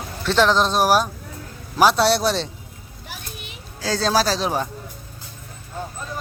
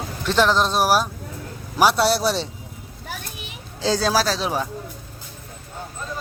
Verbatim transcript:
ফিতাটা ধরেছো বাবা, মাথায় একবারে, এই যে মাথায় ধরবা।